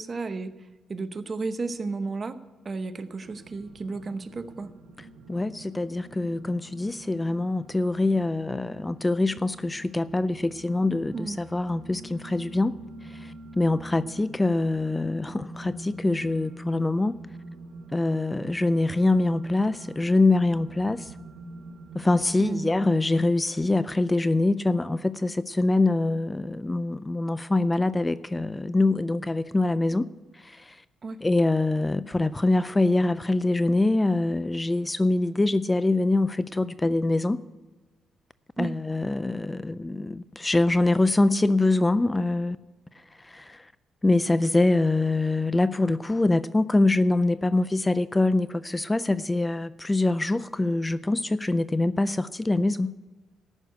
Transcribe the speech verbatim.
ça et et de t'autoriser ces moments-là, heu, il y a quelque chose qui qui bloque un petit peu, quoi. Ouais, c'est-à-dire que, comme tu dis, c'est vraiment en théorie, heu, en théorie, je pense que je suis capable effectivement de de Mmh. savoir un peu ce qui me ferait du bien. Mais en pratique, heu, en pratique, je pour le moment, heu, je n'ai rien mis en place, je ne mets rien en place. Enfin si, Mmh. hier, heu, j'ai réussi après le déjeuner, tu vois? Bah, en fait, cette semaine, heu, mon mon enfant est malade avec, heu, nous, donc avec nous à la maison. Ouais. Et heu, pour la première fois hier après le déjeuner, heu, j'ai soumis l'idée, j'ai dit: «Allez venez, on fait le tour du pâté de maison». Ouais. Hem, je j'en ai ressenti le besoin, heu, mais ça faisait, heu, là pour le coup honnêtement comme je n'emmenais pas mon fils à l'école ni quoi que ce soit, ça faisait, heu, plusieurs jours que je pense, tu vois, que je n'étais même pas sortie de la maison.